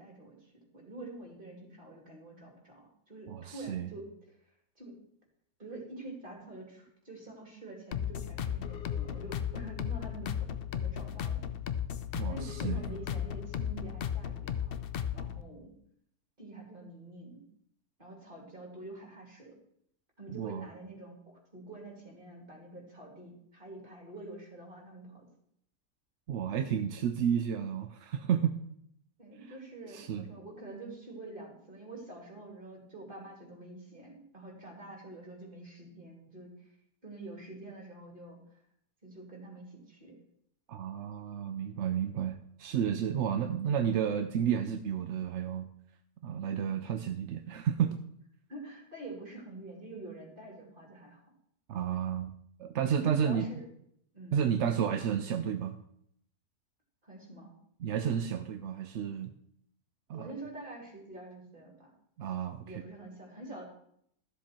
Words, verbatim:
带着我去的。我如果是我一个人去看，我就感觉我找不着，就是哇塞，突然就就，比如说一群杂草就出就消失了，前面就全是叶子，我就我还不知道他们怎么怎么找到的。哇塞，非常危险，那个气温也还下雨嘛，然后地还比较泥泞，然后草比较多，又害怕蛇，他们就会拿哇，着那种竹棍在前面把那个草地拍一拍，如果有蛇的话，他们跑走。哇，还挺刺激一下的哦。对，就是怎么是，说，我可能就去过一两次吧，因为我小时候的时候，就我爸妈觉得危险，然后长大的时候有时候就没时间，就中间有时间的时候就就就跟他们一起去。啊，明白明白，是是，哇，那那你的经历还是比我的还要啊、来的探险一点。但也不是很远，就有人带着的话就还好。啊，呃但是但主是你要是嗯，但是你当时还是很小对吧？很什么，你还是很小对吧？还是啊我那时候大概十几二十岁了吧，啊，OK，也不是很小，很小，